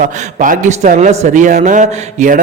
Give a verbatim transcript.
பாகிஸ்தானில் சரியான இட